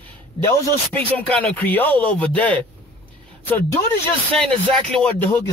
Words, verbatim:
They also speak some kind of Creole over there. So dude is just saying exactly what the hook is